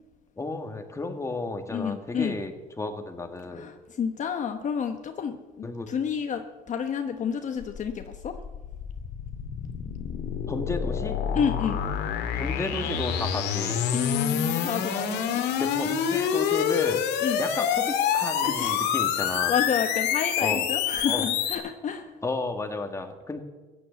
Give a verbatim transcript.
어 예. 그런 거 있잖아. 음음 음. 되게 좋아하거든 나는. 진짜? 그러면 쪼끔 그리고 분위기가 다르긴 한데 범죄도시도 재밌게 봤어? 범죄도시? 음음. 범죄도시도 다 봤지. 음 나도, 근데 나도. 범죄도시는 음. 약간 코믹한 그치. 느낌이 있잖아. 맞아. 약간 사이다 어. 있어? 어. 어 맞아, 맞아. 근